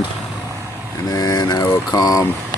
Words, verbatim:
and then I will come